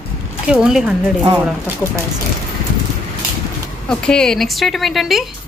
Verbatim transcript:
Okay only hundred ఇది కూడా తక్కువ ప్రైస్. ఓకే నెక్స్ట్ ఐటమ్ ఏంటండి?